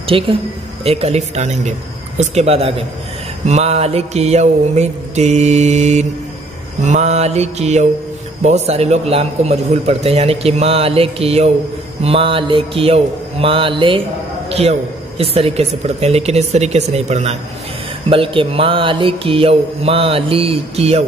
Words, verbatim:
ठीक है, एक अलिफ टानेंगे। उसके बाद आगे मालिक यौमिद्दीन, मालिक यौ, बहुत सारे लोग लाम को मजहूल पढ़ते हैं, यानी कि मालिक यौ, मालिक यौ, मालिक यौ, इस तरीके से पढ़ते हैं, लेकिन इस तरीके से नहीं पढ़ना है, बल्कि मालिक यौ, मालिक यौ।